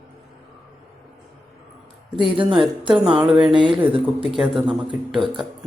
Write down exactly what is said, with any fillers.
ഇത് ഇരുന്ന് എത്ര നാൾ വേണേലും ഇത് കുപ്പിക്കകത്ത് നമുക്ക് ഇട്ട് വെക്കാം.